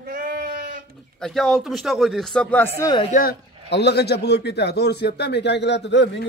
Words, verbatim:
Aka oltmishta qo'ydik, hisoblasın. Aka Allohqancha pul olib ketadi. To'g'risi aytdim, mekangilarida menga